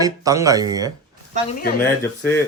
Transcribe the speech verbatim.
तंग आई हुई है कि मैं जब से